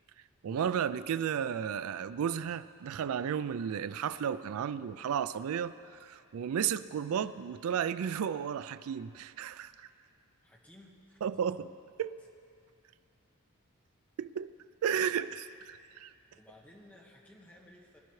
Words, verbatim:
ومرة قبل كده جوزها دخل عليهم ال- الحفلة وكان عنده حالة عصبية، ومسك كرباج وطلع يجري هو ورا حكيم. حكيم؟ وبعدين حكيم هيعمل ايه؟